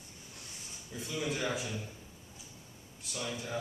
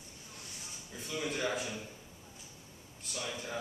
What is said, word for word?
We flew into action, designed to